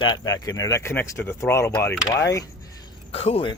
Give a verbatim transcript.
that back in there. That connects to the throttle body. Why? Coolant